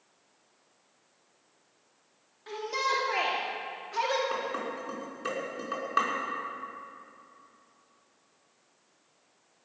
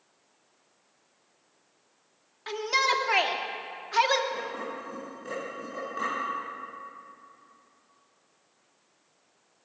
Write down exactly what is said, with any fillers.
I'm not afraid. I was...